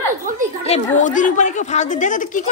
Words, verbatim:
এই বৌদির উপরে কেউ ফাঁক দিয়ে দেখে তো কি